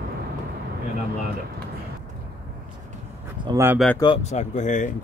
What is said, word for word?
And I'm lined up. So I'm lined back up so I can go ahead and